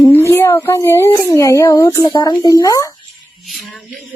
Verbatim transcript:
இங்கேயே உட்காந்து எழுதுறீங்க. ஐயா வீட்டுல கரண்ட் இல்ல.